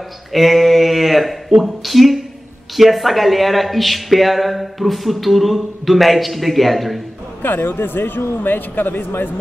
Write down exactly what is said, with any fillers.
é, o que, que essa galera espera pro futuro do Magic the Gathering. Cara, eu desejo o Magic cada vez mais